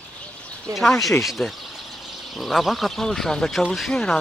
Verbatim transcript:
Çarşı işte. Ama kapalı şu anda, çalışıyor herhalde.